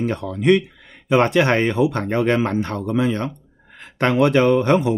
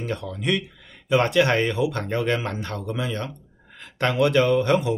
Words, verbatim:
嘅寒暄，又或者係好朋友嘅問候咁樣樣。但我就喺毫